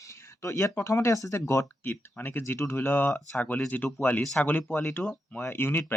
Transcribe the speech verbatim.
তো ইয়াত প্ৰথমতে আছে যে গট কিট মানে কি যেটো ধৰিল ছাগলী যেটো পোৱালি ছাগলী পোৱালিটো মই ইউনিট